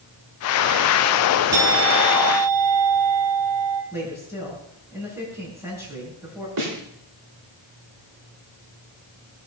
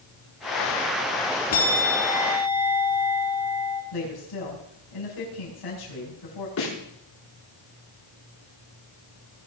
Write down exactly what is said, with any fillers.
Later still, in the fifteenth century, before